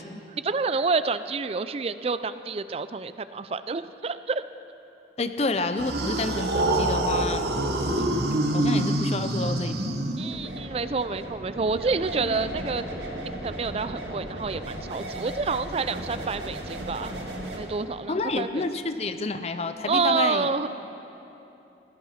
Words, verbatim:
你不太可能为了转机旅游去研究当地的交通，也太麻烦了。哎、欸，对啦，如果只是单纯转机的话，好像也是不需要做到这一步。嗯嗯，没错没错没错，我自己是觉得那个行程没有到很贵，然后也蛮超值，我记得好像才两三百美金吧，才多少？哦，那也那确实也真的还好，台币大概